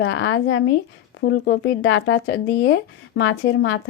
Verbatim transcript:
আজ আমি ফুলকপির ডাঁটা দিয়ে মাছের মাথা